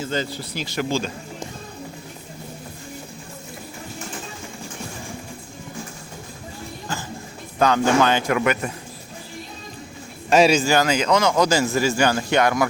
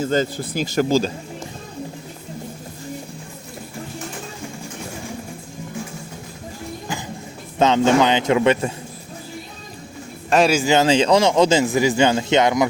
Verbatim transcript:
Мені здається, що сніг ще буде. Там, де мають робити різдвяний, воно один з різдвяних ярмарків.